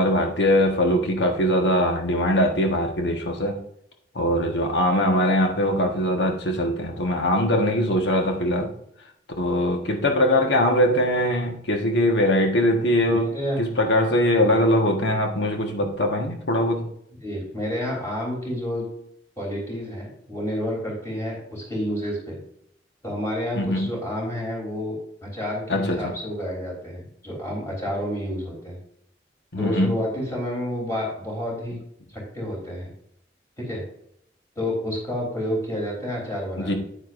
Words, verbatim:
और भारतीय फलों की काफ़ी ज़्यादा डिमांड आती है बाहर के देशों से। और जो आम है हमारे यहाँ पे वो काफ़ी ज़्यादा अच्छे चलते हैं, तो मैं आम करने की सोच रहा था फिलहाल। तो कितने प्रकार के आम रहते हैं, कैसी की वैरायटी रहती है और मेरे किस प्रकार से ये अलग अलग होते हैं, आप मुझे कुछ बता पाएंगे थोड़ा बहुत? जी मेरे यहाँ आम की जो क्वालिटीज़ हैं वो निर्भर करती है उसके यूजेस पे। तो हमारे यहाँ कुछ जो हम्म। आम हैं वो अचार के अच्छा अच्छा। हिसाब से उगाए जाते हैं, जो आम अचारों में यूज होते हैं। तो वो हम्म। शुरुआती समय में वो बा- बहुत ही खट्टे होते हैं। ठीक है। तो उसका प्रयोग किया जाता है अचार जी। बनाने में।